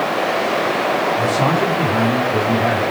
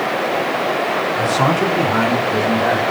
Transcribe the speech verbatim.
The sound behind it didn't have